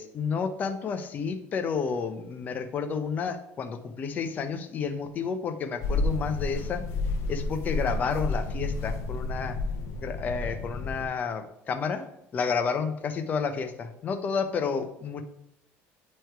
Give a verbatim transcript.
No tanto así, pero me recuerdo una cuando cumplí seis años y el motivo por que me acuerdo más de esa es porque grabaron la fiesta con una, gra- eh, con una cámara. La grabaron casi toda la fiesta. No toda, pero mu-